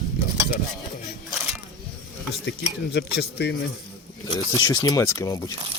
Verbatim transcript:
Так, зараз покажу. Ось такі там запчастини. Це щось німецьке, мабуть.